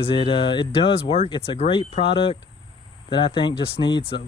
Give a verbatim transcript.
It, uh, it does work. It's a great product that I think just needs a